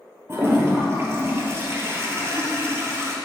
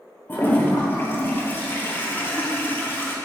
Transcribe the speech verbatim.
(no speech)